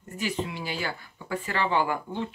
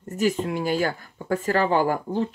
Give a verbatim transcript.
Здесь у меня я попассеровала лучше.